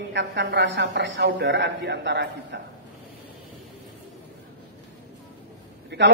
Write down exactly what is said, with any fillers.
meningkatkan rasa persaudaraan di antara kita.